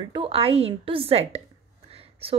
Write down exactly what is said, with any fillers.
to I into Z. So